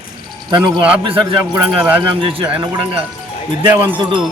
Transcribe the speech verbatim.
తను ఒక officer job కూడా రాజీనామా చేసి ఆయన కూడా విద్యావంతుడు